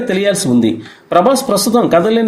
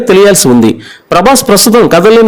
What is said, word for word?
తెలియాల్సి ఉంది. ప్రభాస్ ప్రస్తుతం కథలేని